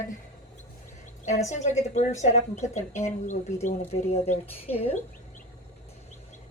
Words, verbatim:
And as soon as I get the brewers set up and put them in, we will be doing a video there too.